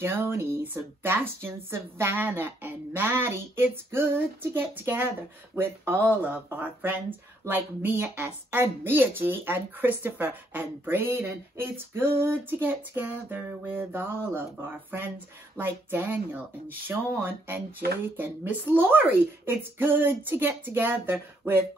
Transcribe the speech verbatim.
Joni, Sebastian, Savannah, and Maddie. It's good to get together with all of our friends like Mia S. and Mia G. and Christopher and Braden. It's good to get together with all of our friends like Daniel and Sean and Jake and Miss Lori. It's good to get together with